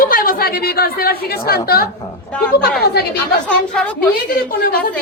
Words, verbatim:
কয় বছর আগে বিয়ে করছে এবার জিজ্ঞেস করেন তো কত বছর আগে বিয়ে করছে?